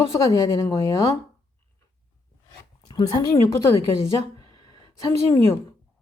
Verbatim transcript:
흡수가 돼야 되는 거예요. 그럼 삼십육부터 느껴지죠? 삼십육